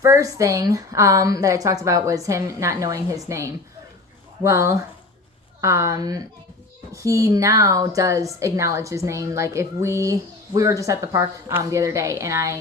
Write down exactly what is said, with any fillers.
first thing um, that I talked about was him not knowing his name. Well, um, he now does acknowledge his name. Like if we, we were just at the park um, the other day and I